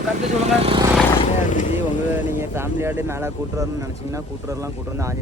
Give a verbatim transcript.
கருத்து சொல்லுங்கள். விஜய் உங்கள் நீங்கள் ஃபேமிலியோட மேலே கூட்டுறன்னு நினச்சிங்கன்னா கூட்டுறலாம் கூட்டு வந்து ஆஞ்சு